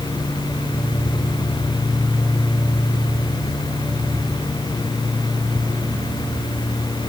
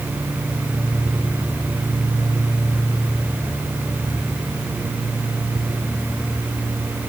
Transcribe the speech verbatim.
(no speech)